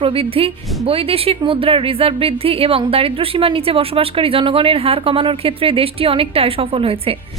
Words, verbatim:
প্রবৃদ্ধি, বৈদেশিক মুদ্রার রিজার্ভ বৃদ্ধি এবং দারিদ্র্যসীমার নিচে বসবাসকারী জনগণের হার কমানোর ক্ষেত্রে দেশটি অনেকটাই সফল হয়েছে।